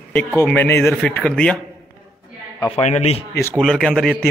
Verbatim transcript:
एक को मैंने इधर फिट कर दिया। अब फाइनली इस कूलर के अंदर ये तीन